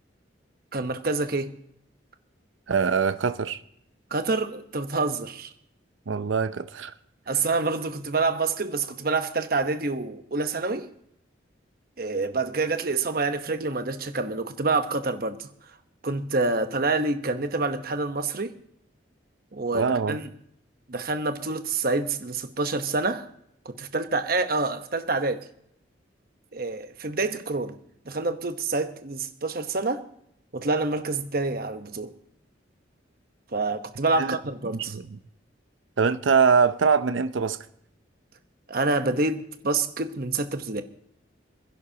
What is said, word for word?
كان مركزك ايه؟ آه قطر. قطر؟ انت بتهزر. والله قطر. اصل انا برضه كنت بلعب باسكت، بس كنت بلعب في تالتة اعدادي واولى ثانوي. إيه، بعد كده جات لي اصابه يعني في رجلي وما قدرتش اكمل، وكنت بلعب قطر برضه. كنت آه، طالع لي كان تبع الاتحاد المصري. وانا برضه. ودخلنا دخلنا بطولة الصعيد ل ستاشر سنة. كنت في تالتة اه, آه في تالتة اعدادي. آه في بداية الكورونا دخلنا بطولة الصعيد ل ستاشر سنة، وطلعنا المركز التاني على البطولة. فكنت بلعب قطر برضه. طب انت بتلعب من امتى باسكت؟ انا بديت باسكت من ستة ابتدائي.